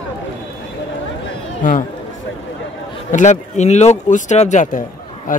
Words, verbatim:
हाँ, मतलब इन लोग उस तरफ जाते हैं।